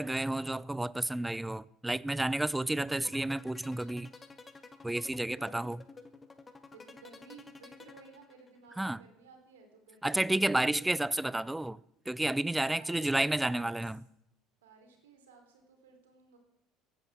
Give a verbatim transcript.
गए हो जो आपको बहुत पसंद आई हो? लाइक मैं जाने का सोच ही रहा था, इसलिए मैं पूछ लूँ कभी कोई ऐसी जगह पता हो। हाँ। अच्छा ठीक है, बारिश के हिसाब से बता दो, क्योंकि अभी नहीं जा रहे हैं एक्चुअली, जुलाई में जाने वाले हैं हम।